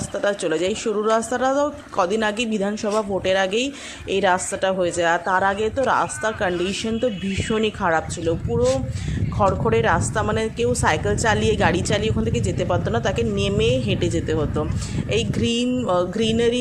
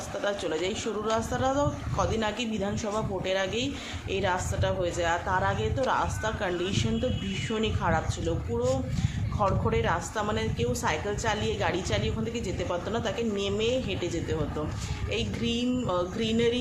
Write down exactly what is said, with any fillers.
রাস্তাটা চলে যায়। এই সরু রাস্তাটা তো কদিন আগে বিধানসভা ভোটের আগেই এই রাস্তাটা হয়েছে, আর তার আগে তো রাস্তার কন্ডিশন তো ভীষণই খারাপ ছিল, পুরো খড়খড়ে রাস্তা, মানে কেউ সাইকেল চালিয়ে গাড়ি চালিয়ে ওখান থেকে যেতে পারতো না, তাকে নেমে হেঁটে যেতে হতো। এই গ্রিন গ্রিনারি